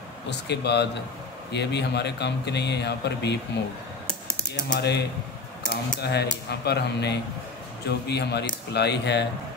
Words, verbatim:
उसके बाद ये भी हमारे काम के नहीं है। यहाँ पर बीप मोड ये हमारे काम का है। यहाँ पर हमने जो भी हमारी सप्लाई है